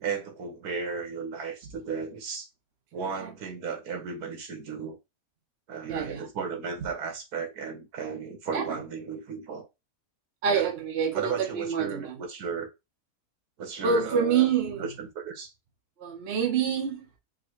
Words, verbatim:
and to compare your life to them is one thing that everybody should do Yeah, uh, yeah. for the mental aspect and, and for Yeah, bonding with people. I Yeah. agree. I What couldn't about you? agree What's more than your that. what's your what's Well, your for uh, me, impression for this? well, maybe.